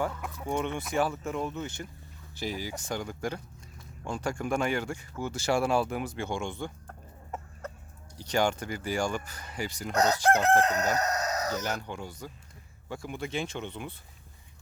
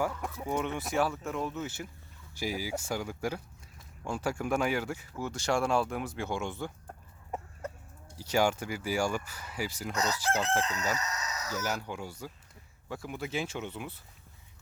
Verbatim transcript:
var. Bu horozun siyahlıkları olduğu için, şey sarılıkları, onu takımdan ayırdık. Bu dışarıdan aldığımız bir horozdu. iki artı bir diye alıp hepsini horoz çıkan takımdan gelen horozdu. Bakın bu da genç horozumuz.